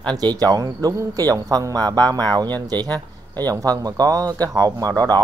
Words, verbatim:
Anh chị chọn đúng cái dòng phân mà ba màu nha anh chị ha, cái dòng phân mà có cái hộp màu đỏ đỏ